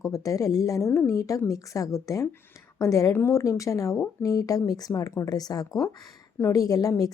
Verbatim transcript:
ಹಾಕ್ಕೊಬರ್ತಾಯಿದ್ರೆ ಎಲ್ಲನೂ ನೀಟಾಗಿ ಮಿಕ್ಸ್ ಆಗುತ್ತೆ. ಒಂದು ಎರಡು ಮೂರು ನಿಮಿಷ ನಾವು ನೀಟಾಗಿ ಮಿಕ್ಸ್ ಮಾಡಿಕೊಂಡ್ರೆ ಸಾಕು. ನೋಡಿ ಈಗೆಲ್ಲ ಮಿಕ್ಸ್